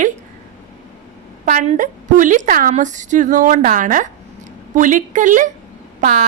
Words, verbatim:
പണ്ട് പുലി താമസിച്ചിരുന്നതുകൊണ്ടാണ് പുലിക്കല്ല് പാ